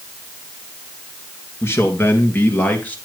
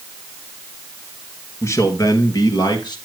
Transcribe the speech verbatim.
We shall then be like